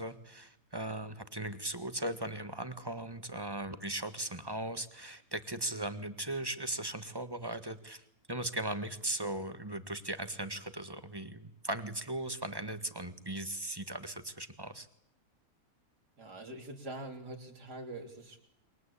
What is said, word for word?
Ähm, habt ihr eine gewisse Uhrzeit, wann ihr immer ankommt? Äh, wie schaut es dann aus? Deckt ihr zusammen den Tisch? Ist das schon vorbereitet? Nimm uns gerne mal mit so über durch die einzelnen Schritte, so wie wann geht's los, wann endet's und wie sieht alles dazwischen aus? Ja, also ich würde sagen, heutzutage ist es